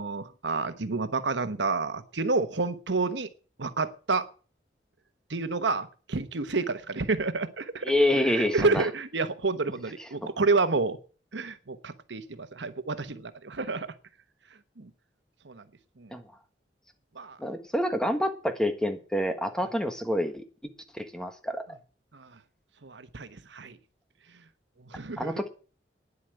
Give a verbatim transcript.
あー、自分はバカなんだっていうのを本当に分かったっていうのが研究成果ですかね。ええー、そんな。いや、本当に本当に。これはもう、もう確定してます。はい、私の中では。そうなんです。うん、でもまあ、それなんか頑張った経験って後々にもすごい生きてきますからね。ああ、そうありたいです。はい。あの時